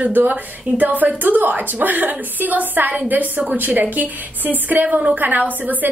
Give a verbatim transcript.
ajudou, então foi tudo ótimo. Se gostarem, deixe seu curtir aqui, se inscrevam no canal se você